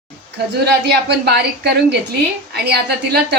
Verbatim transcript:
खजूर आधी आपण बारीक करून घेतली आणि आता तिला